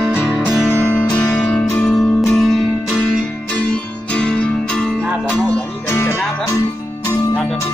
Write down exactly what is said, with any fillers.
Nada, no, dari dari sana kan, nada.